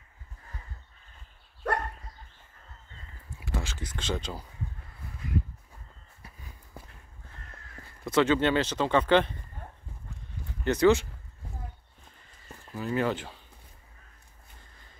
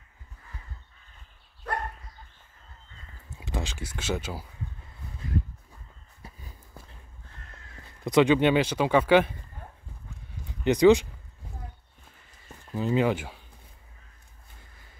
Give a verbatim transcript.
Ptaszki skrzeczą. To co, dziubniemy jeszcze tą kawkę? Jest już? No i miodzio.